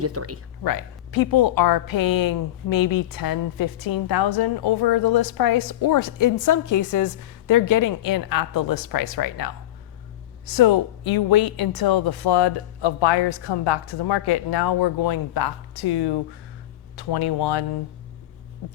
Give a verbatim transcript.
to three. Right. People are paying maybe ten, fifteen thousand over the list price, or in some cases, they're getting in at the list price right now. So you wait until the flood of buyers come back to the market. Now we're going back to twenty-one,